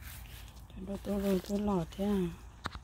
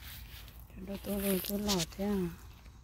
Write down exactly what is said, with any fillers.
Đồ tôi dùng tôi lọt thế à.